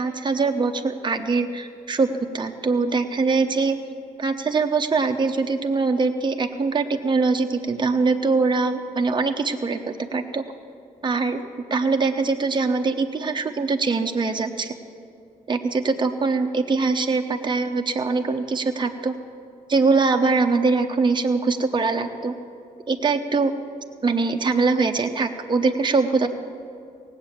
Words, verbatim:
পাঁচ হাজার বছর আগের সভ্যতা। তো দেখা যায় যে পাঁচ হাজার বছর আগে যদি তুমি ওদেরকে এখনকার টেকনোলজি দিতে তাহলে তো ওরা মানে অনেক কিছু করে ফেলতে পারতো। আর তাহলে দেখা যেত যে আমাদের ইতিহাসও কিন্তু চেঞ্জ হয়ে যাচ্ছে। দেখা যেত তখন ইতিহাসের পাতায় হচ্ছে অনেক অনেক কিছু থাকতো, যেগুলো আবার আমাদের এখন এসে মুখস্থ করা লাগতো। এটা একটু মানে ঝামেলা হয়ে যায়, থাক ওদেরকে সভ্যতা